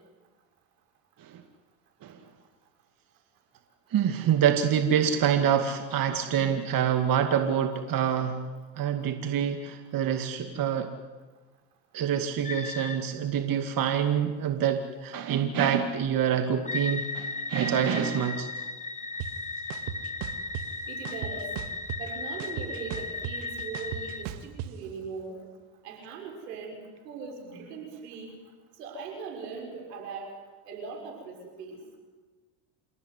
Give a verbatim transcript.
That's the best kind of accident. Uh, what about uh, auditory rest, uh, restrictions? Did you find that impact your cooking choices much? It does, but not in a way that feels overly restrictive anymore. I have a friend who is gluten free, so I have learned to adapt a lot of recipes.